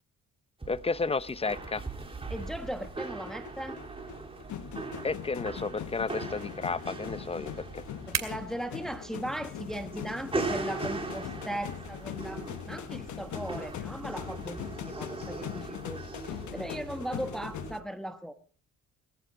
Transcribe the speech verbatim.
Perché sennò si secca. E Giorgia perché non la mette? E che ne so, perché è una testa di crapa, che ne so io perché. Perché la gelatina ci va e ti viene, ti dà anche quella compostezza, quella... anche il sapore. Mia mamma la fa benissimo questa che dici tu. Però io non vado pazza per la frutta.